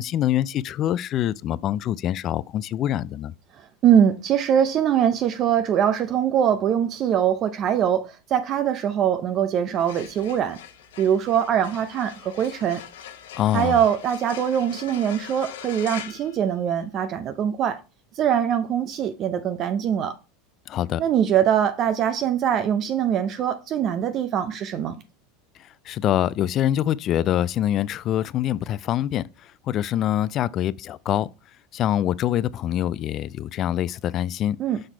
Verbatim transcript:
新能源汽车是怎么帮助减少空气污染的呢？嗯，其实新能源汽车主要是通过不用汽油或柴油，在开的时候能够减少尾气污染，比如说二氧化碳和灰尘。还哦，有，大家多用新能源车，可以让清洁能源发展得更快，自然让空气变得更干净了。好的，那你觉得大家现在用新能源车最难的地方是什么？是的，有些人就会觉得新能源车充电不太方便，或者是呢价格也比较高。像我周围的朋友也有这样类似的担心。嗯。